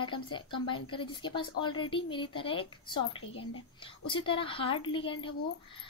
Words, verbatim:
Atom से combine करें जिसके पास ऑलरेडी मेरी तरह एक सॉफ्ट लिगेंड है। उसी तरह हार्ड लिगेंड है वो